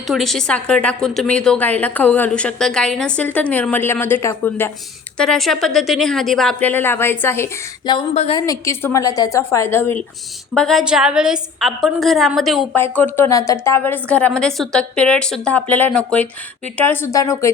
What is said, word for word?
थोडीशी साखर टाकून तुम्ही तो गाईला खाऊ घालू शकता. गाई नसेल तर निर्मल्यामध्ये टाकून द्या. तर अशा पद्धतीने हा दिवा आपल्याला लावायचा आहे. लावून बघा, नक्कीच तुम्हाला त्याचा फायदा होईल. बघा, ज्या वेळेस आपण घरामध्ये उपाय करतो ना, तर त्यावेळेस घरामध्ये सुतक पिरियडसुद्धा आपल्याला नको आहेत, विटाळसुद्धा नको आहेत.